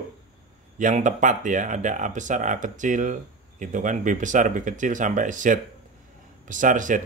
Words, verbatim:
yang tepat ya, ada A besar, A kecil gitu kan, B besar, B kecil sampai Z besar, Z